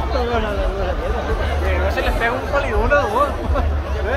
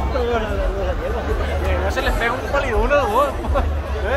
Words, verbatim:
No se les pega un paliduno,